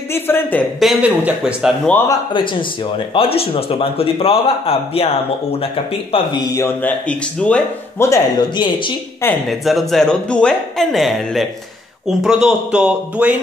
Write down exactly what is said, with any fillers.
Different e benvenuti a questa nuova recensione. Oggi sul nostro banco di prova abbiamo un H P Pavilion X due modello dieci N zero zero due N L, un prodotto due in